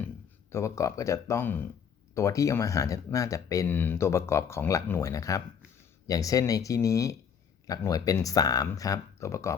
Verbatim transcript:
ตัวประกอบก็จะต้องตัวที่เอามาหารน่าจะเป็นตัวประกอบของหลักหน่วยนะครับอย่างเช่นในที่นี้หลักหน่วยเป็นสามครับตัวประกอบ